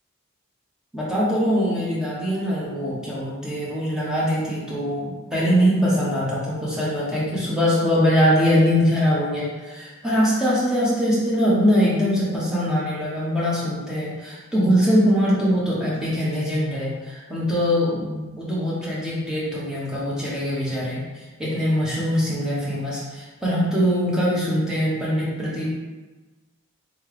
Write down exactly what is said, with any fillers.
बता तो रहा हूँ, मेरी दादी है ना, वो क्या बोलते हैं, रोज लगा देती है, तो पहले नहीं पसंद आता था, तो सच बताए कि सुबह सुबह बजा दिया, नींद खराब हो गया। पर आस्ते आस्ते आस्ते आस्ते ना अपना एकदम से पसंद आने लगा, बड़ा सुनते हैं। तो गुलशन कुमार तो वो तो एपिक है, लेजेंड है। हम तो, वो तो बहुत ट्रेजिक डेथ हो गया उनका, वो चले गए बेचारे, इतने मशहूर सिंगर, फेमस। पर हम तो उनका भी सुनते हैं, पंडित प्रदीप।